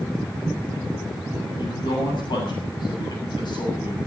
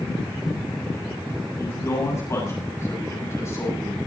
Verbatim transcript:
Dawn's punch solutions is so clean.